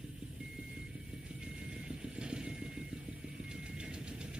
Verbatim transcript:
(no speech)